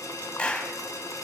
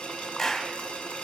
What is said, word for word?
(no speech)